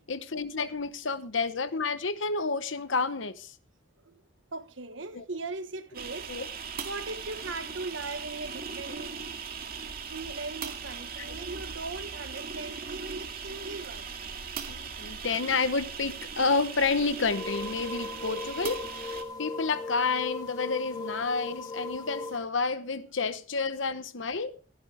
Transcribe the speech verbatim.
It feels like a mix of desert magic and ocean calmness. Okay, here is a twist. What if you had to live in a different live in a country where you don't understand even a single word? Then I would pick a friendly country, maybe Portugal. People are kind, the weather is nice, and you can survive with gestures and smile.